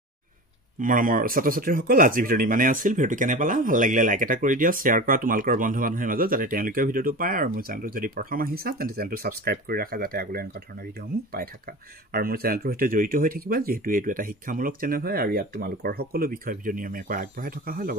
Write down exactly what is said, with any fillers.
মৰমৰ ছাত্ৰ ছাত্ৰীসকল আজি ভিডিঅ'টো ইমানেই আছিল। ভিডিঅ'টো কেনে পালা? ভাল লাগিলে লাইক এটা কৰি দিয়া, শ্বেয়াৰ কৰা তোমালোকৰ বন্ধু বান্ধৱীৰ মাজত, যাতে তেওঁলোকেও ভিডিঅ'টো পায়। আৰু মোৰ চেনেলটো যদি প্ৰথম আহিছা তেন্তে চেনেলটো ছাবস্ক্ৰাইব কৰি ৰাখা, যাতে আগলৈ এনেকুৱা ধৰণৰ ভিডিঅ'সমূহ পাই থাকা। আৰু মোৰ চেনেলটোৰ সৈতে জড়িত হৈ থাকিবা, যিহেতু এইটো এটা শিক্ষামূলক চেনেল হয় আৰু ইয়াত তোমালোকৰ সকলো বিষয় ভিডিঅ' নিয়মীয়াকৈ আগবঢ়াই থকা হয়।